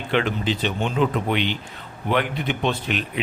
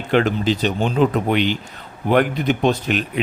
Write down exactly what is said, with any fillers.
കടുംപിടിച്ച് മുന്നോട്ടു പോയി. വൈദ്യുതി പോസ്റ്റിൽ